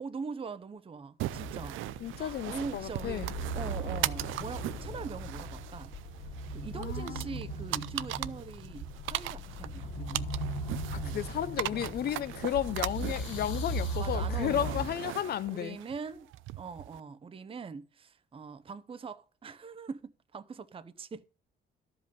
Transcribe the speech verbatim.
어, 너무 좋아, 너무 좋아. 진짜. 진짜 재밌을 것 같아. 어, 어. 뭐야, 채널 명은 뭐라고 할까? 그 이동진 씨 그 유튜브 채널이 근데 사람들 우리 우리는 그런 명예 명성이 없어서 맞아, 그런 거 하려 하면 안 돼. 우리는 어 어 우리는 어 방구석 방구석 다비치